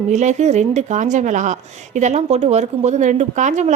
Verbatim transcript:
மிளகு, ரெண்டு காஞ்ச மிளகா இதெல்லாம் போட்டு வறுக்கும் போது இந்த ரெண்டு காஞ்ச மிளகா